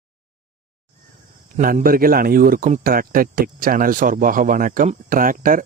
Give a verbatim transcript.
நண்பர்கள் அனைவருக்கும் tractor tech channel சார்பாக வணக்கம். டிராக்டர்